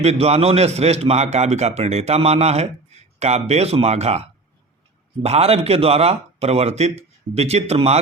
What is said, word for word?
विद्वानों ने श्रेष्ठ महाकाव्य का प्रणेता माना है काव्येषु माघा। भारव के द्वारा प्रवर्तित विचित्र माघ